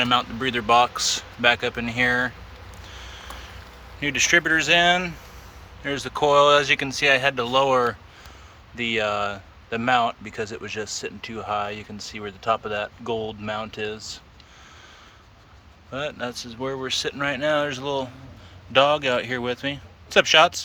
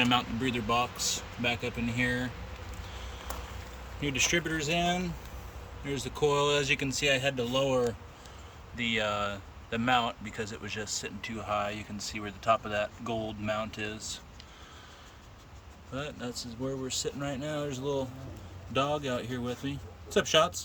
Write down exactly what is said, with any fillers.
Mount the breather box back up in here. New distributors in. There's the coil. As you can see, I had to lower the uh, the mount because it was just sitting too high. You can see where the top of that gold mount is. But that's where we're sitting right now. There's a little dog out here with me. What's up, Shots?